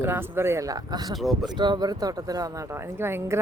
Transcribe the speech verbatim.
Raspberry അല്ല, strawberry തോട്ടത്തിൽ വന്ന കേട്ടോ. എനിക്ക് ഭയങ്കര